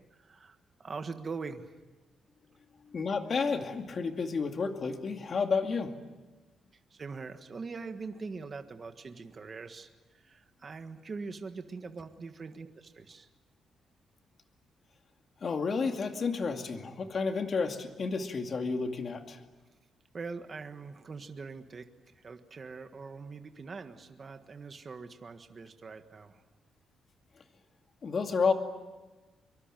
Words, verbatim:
How's it going? Not bad. I'm pretty busy with work lately. How about you? Same here. Actually, I've been thinking a lot about changing careers. I'm curious what you think about different industries. Oh, really? That's interesting. What kind of interest industries are you looking at? Well, I'm considering tech, healthcare, or maybe finance, but I'm not sure which one's best right now. Those are all